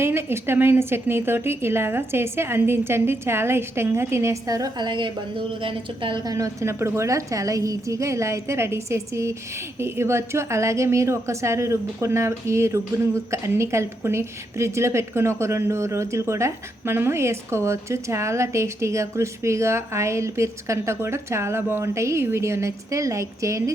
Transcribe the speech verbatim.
ఇష్టమైన చట్నీతోటి ఇలాగా చేసి అందించండి, చాలా ఇష్టంగా తినేస్తారు. అలాగే బంధువులు కానీ చుట్టాలు కానీ వచ్చినప్పుడు కూడా చాలా ఈజీగా ఇలా అయితే రెడీ చేసి ఇవ్వచ్చు. అలాగే మీరు ఒక్కసారి రుబ్బుకున్న ఈ రుబ్బును అన్నీ కలుపుకుని ఫ్రిడ్జ్లో పెట్టుకుని ఒక రెండు రోజులు కూడా మనము వేసుకోవచ్చు. చాలా టేస్టీగా క్రిస్పీగా ఆయిల్ పీల్చుకుంటా కూడా చాలా బాగుంటాయి. ఈ వీడియో నచ్చితే లైక్ చేయండి.